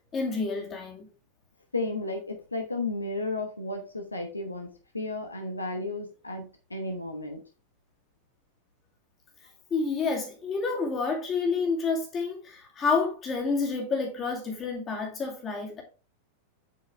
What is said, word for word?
in real time. Same, like it's like a mirror of what society wants, fear and values at any moment. Yes, you know what really interesting? How trends ripple across different parts of life.